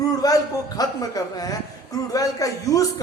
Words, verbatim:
crude oil को खत्म कर रहे हैं, क्रूड ऑयल का यूज